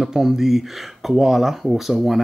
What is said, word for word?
upon the koala, also one